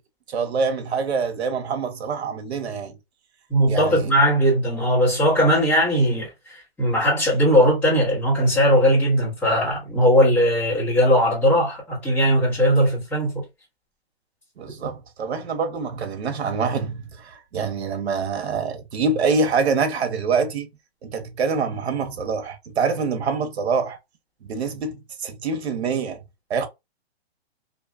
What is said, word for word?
ان شاء الله يعمل حاجه زي ما محمد صلاح عمل لنا يعني. متفق يعني معاك جدا، اه بس هو كمان يعني ما حدش قدم له عروض تانية لان هو كان سعره غالي جدا، فهو اللي اللي جاله عرض راح اكيد يعني، ما كانش هيفضل في فرانكفورت. بالظبط. طب احنا برضو ما اتكلمناش عن واحد، يعني لما تجيب اي حاجه ناجحه دلوقتي انت هتتكلم عن محمد صلاح. انت عارف ان محمد صلاح بنسبه ستين في المية هياخد